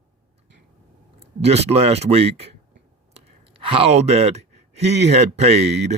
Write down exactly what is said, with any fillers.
just last week how that he had paid